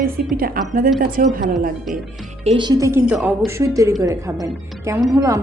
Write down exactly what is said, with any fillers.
রেসিপিটা আপনাদের কাছেও ভালো লাগবে। এই শীতে কিন্তু অবশ্যই তৈরি করে খাবেন। কেমন হলো